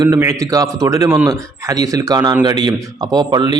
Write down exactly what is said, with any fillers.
വീണ്ടും ഇഅ്തികാഫ് തുടരുമെന്ന് ഹദീസിൽ കാണാൻ കഴിയും. അപ്പോൾ പള്ളി